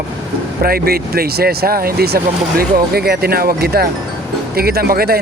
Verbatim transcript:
private places ha, hindi sa pampubliko. Okay, kaya tinawag kita. Tikitan ba kita?